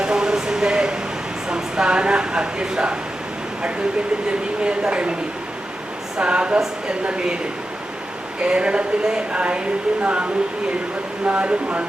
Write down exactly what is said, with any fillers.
കോൺഗ്രസിന്റെ സംസ്ഥാന അധ്യക്ഷ advocate JB Mather M P Sagar's എന്ന പേരിൽ കേരളത്തിലെ ആയിരത്തി നാനൂറ്റി എഴുപത്തിനാല്